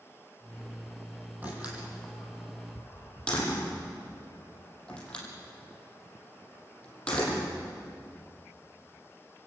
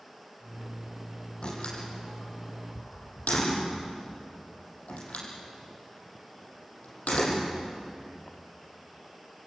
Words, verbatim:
(no speech)